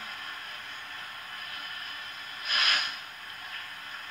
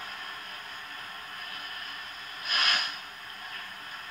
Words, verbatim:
(no speech)